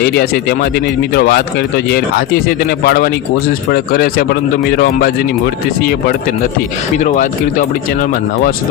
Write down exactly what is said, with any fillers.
Area છે તેમાંથીની મિત્રો વાત કરીએ તો જે હાથી છે તેને પાડવાની કોશિશ કરે છે, પરંતુ મિત્રો અંબાજીની મૂર્તિ છે એ પડતી નથી। મિત્રો વાત કરીએ તો આપણી ચેનલમાં નવા છો